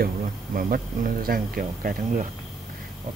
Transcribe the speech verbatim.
kiểu luôn mà mất răng kiểu cài thắng lược.